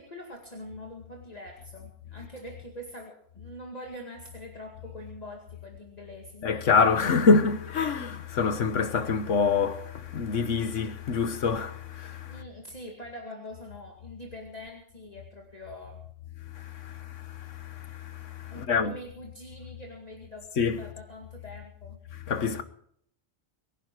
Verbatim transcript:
Qui lo faccio in un modo un po' diverso, anche perché questa non vogliono essere troppo coinvolti con gli inglesi. È chiaro, sono sempre stati un po' divisi, giusto? Mm, sì, poi da quando sono indipendenti è proprio un po' come i cugini che non vedi da, sì, da, da tanto tempo. Capisco.